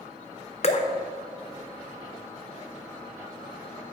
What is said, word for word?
(no speech)